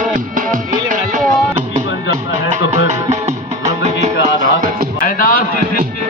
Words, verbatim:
बन जाता है तो फिर जिंदगी का आधार